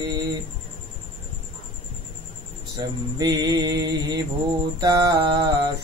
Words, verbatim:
सर्वे हि भूता